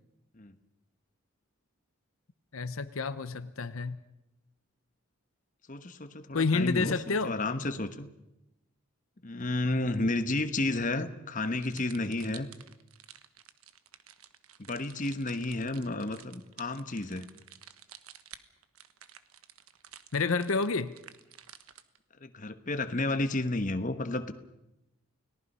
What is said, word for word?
हम्म। ऐसा क्या हो सकता है? सोचो सोचो, थोड़ा कोई हिंट टाइम दे लो, सकते हो? सोचो, आराम से सोचो। हम्म, निर्जीव चीज है। खाने की चीज नहीं है। बड़ी चीज नहीं है, म- मतलब आम चीज है। मेरे घर पे होगी? अरे घर पे रखने वाली चीज नहीं है वो, मतलब